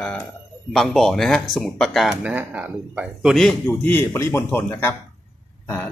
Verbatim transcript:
บางบ่อนะฮะสมุทรปราการนะฮะลืมไปตัวนี้อยู่ที่ปริมณฑลนะครับ